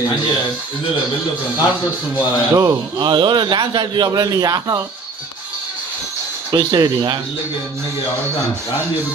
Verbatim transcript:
எவ்வளோ டான்ஸ் ஆடிட்டு அப்புறம் நீங்கள் யாரும் பேசிட்டே இருக்கீங்க.